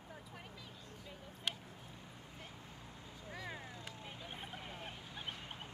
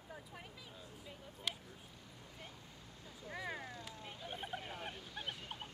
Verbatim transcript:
So twenty feet. Mango sit. Sit. Girl. Mango sit.